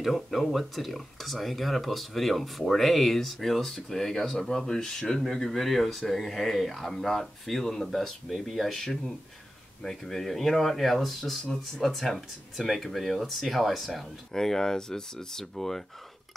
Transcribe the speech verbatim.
I don't know what to do, because I gotta post a video in four days. Realistically, I guess I probably should make a video saying, hey, I'm not feeling the best, maybe I shouldn't make a video. You know what, yeah, let's just, let's, let's attempt to make a video. Let's see how I sound. Hey guys, it's, it's your boy.